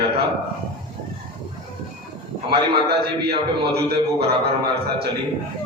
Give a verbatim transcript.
था। हमारी माता जी भी यहाँ पे मौजूद है, वो बराबर हमारे साथ चली।